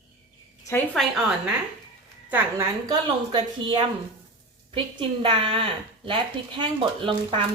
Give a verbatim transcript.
ใช้ไฟอ่อนนะจากนั้นก็ลงกระเทียมพริกจินดาและพริกแห้งบดลงตาม